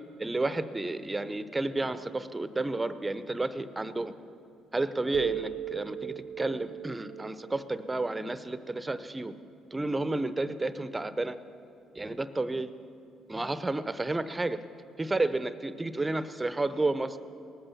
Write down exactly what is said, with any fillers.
اللي واحد يعني يتكلم بيها عن ثقافته قدام الغرب. يعني انت دلوقتي عندهم، هل الطبيعي انك لما تيجي تتكلم عن ثقافتك بقى وعن الناس اللي انت نشأت فيهم تقول ان هم المنتاليتي بتاعتهم تعبانه؟ يعني ده الطبيعي؟ ما هفهم افهمك حاجه، في فرق بين انك تيجي تقول لنا تصريحات جوه مصر